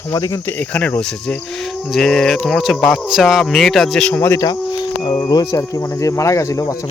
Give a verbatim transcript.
সমাধি কিন্তু এখানে রয়েছে, যে যে তোমার হচ্ছে বাচ্চা মেয়েটার যে সমাধিটা রয়েছে আর কি, মানে যে মারা গেছিলো বাচ্চা